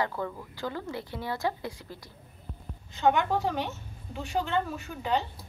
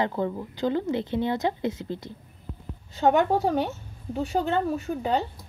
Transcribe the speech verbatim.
করব। চলুন দেখে নেওয়া যাক রেসিপিটি। সবার প্রথমে দুশো গ্রাম মুসুর ডাল